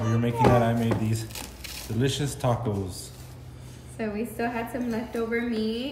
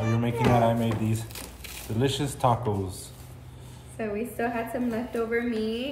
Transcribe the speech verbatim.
We were making that, I made these delicious tacos. So we still had some leftover meat.